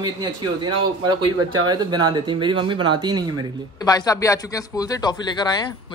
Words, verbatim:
इतनी अच्छी होती है ना, वो मतलब कोई बच्चा आए तो बना देती है, मेरी मम्मी बनाती ही नहीं है मेरे लिए। भाई साहब भी आ चुके हैं स्कूल से, टॉफी लेकर आए हैं।